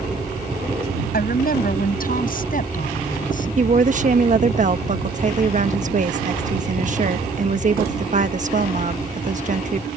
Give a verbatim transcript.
I remember when Tom stepped on this. He wore the chamois leather belt buckled tightly around his waist next to his inner shirt, and was able to defy the swell mob of those gentry